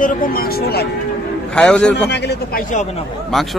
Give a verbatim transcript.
এরকম মাংস লাগে, খায়ও যেরকম না গেলে তো পয়সা হবে না ভাই মাংস।